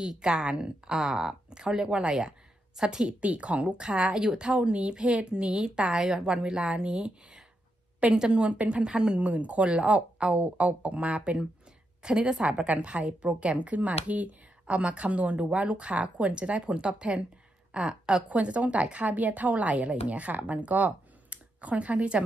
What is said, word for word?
การอ่าเขาเรียกว่าอะไรอะสถิติของลูกค้าอายุเท่านี้เพศนี้ตายวันเวลานี้เป็นจำนวนเป็นพันๆหมื่นๆคนแล้วเอาเอาเอาออกมาเป็นคณิตศาสตร์ประกันภัยโปรแกรมขึ้นมาที่เอามาคำนวณดูว่าลูกค้าควรจะได้ผลตอบแทนอ่าเออควรจะต้องจ่ายค่าเบี้ยเท่าไหร่อะไรอย่างเงี้ยค่ะมันก็ค่อนข้างที่จะ